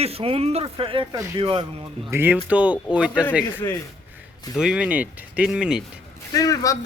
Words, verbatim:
সুন্দর একটা ভিউ আছে মধ্যে ভিউ তো ওইটা দুই মিনিট তিন মিনিট তিন মিনিট বাদ